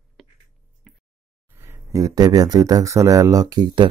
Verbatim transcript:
Kiteben Sita Soleil Lock